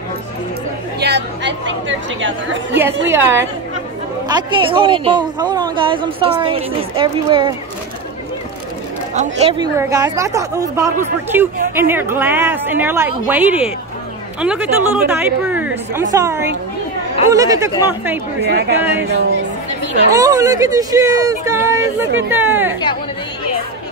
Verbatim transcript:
Yeah, I think they're together. Yes, we are. I can't hold both. Hold on, guys. I'm sorry. It's, it's everywhere. I'm everywhere, guys. But I thought those bottles were cute, and they're glass, and they're like weighted. And look at so the little diapers. I'm sorry. Oh, look at the cloth papers. Yeah, look, guys. Oh, look at the shoes, guys. Look at that.